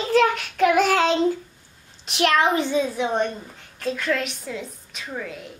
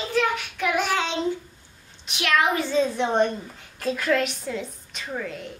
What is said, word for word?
gonna hang trousers on the Christmas tree.